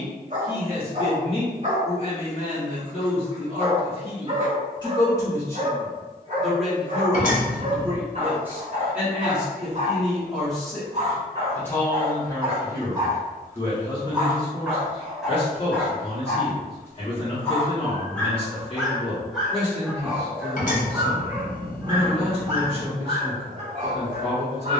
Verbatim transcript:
He has bid me, who am a man that knows the art of healing, to go to his children, the red Hurons of the Great Lakes, and ask if any are sick." A tall and powerful Huron, who had husbanded his forces, pressed close upon his heels, and with an uplifted arm menaced a fatal blow. "Rest in peace, for the present, sir. When your last word shall be spoken, then probable tales